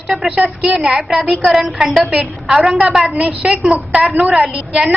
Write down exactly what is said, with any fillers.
प्रशासकीय न्याय प्राधिकरण खंडपीठ औरंगाबाद ने शेख मुख्तार नूर अली यांना